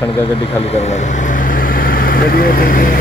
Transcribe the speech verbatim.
गड्डी खाली करना गड्डी